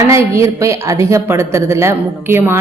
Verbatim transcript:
மன ஈர்ப்பை அதிகப்படுத்துறதுல முக்கியமான